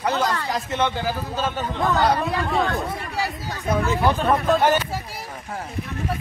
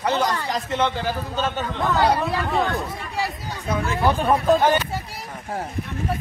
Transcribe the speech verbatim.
খালি আজকে লব দেন এতদিন তো লব দেন